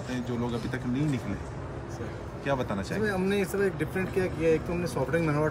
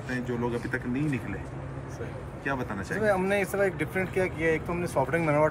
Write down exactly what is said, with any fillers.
जो लोग अभी तक नहीं निकले, क्या बताना चाहिए? हमने इस तरह एक डिफरेंट क्या किया, एक तो हमने सॉफ्ट ड्रिंक मिनरल